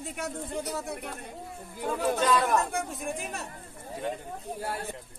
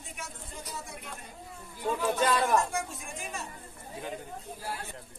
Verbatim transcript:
दूसरे के बात